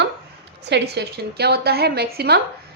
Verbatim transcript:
satisfaction क्या होता है, मैक्सिमम